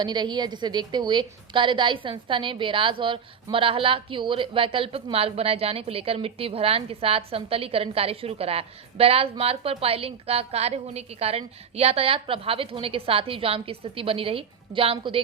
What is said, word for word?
बनी रही है, जिसे देखते हुए कार्यदायी संस्था ने बेराज और मराहला की ओर वैकल्पिक मार्ग बनाए जाने को लेकर मिट्टी भरान के साथ समतलीकरण कार्य शुरू कराया। बैराज मार्ग पर पाइलिंग का कार्य होने के कारण यातायात प्रभावित होने के साथ ही जाम की स्थिति बनी रही। जाम को देख